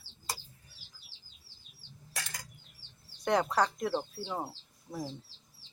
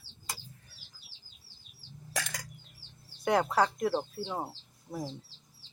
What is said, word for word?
แซ่บคักอยู่ดอกพี่น้องมื้อ